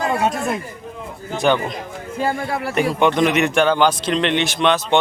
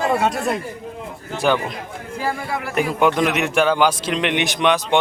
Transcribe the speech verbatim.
যাবো। দেখুন পদ্মা নদীর যারা মাছ কিনবে, ইলিশ মাছ